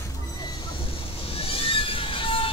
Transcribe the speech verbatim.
(no speech)